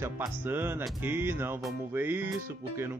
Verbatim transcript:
passando aqui, não vamos ver isso, porque não